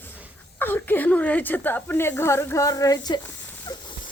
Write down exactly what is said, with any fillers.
और केहनो रहे छै तऽ अपने घर घर रहे छै।